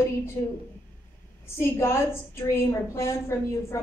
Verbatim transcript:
to see God's dream or plan from you from